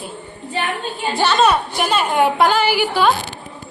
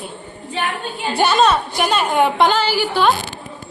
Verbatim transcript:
ಜಾನ ಚೆನ್ನಾಗಿ ಫಲ ಹೇಗಿತ್ತು?